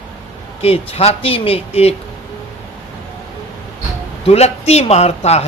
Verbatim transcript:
कि छाती में एक दुलकती मारता है।